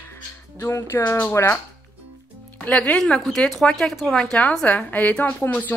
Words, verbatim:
Donc euh, voilà. La grille m'a coûté trois euros quatre-vingt-quinze. Elle était en promotion.